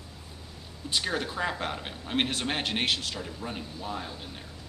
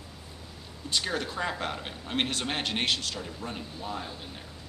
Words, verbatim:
would scare the crap out of him. I mean, his imagination started running wild in there.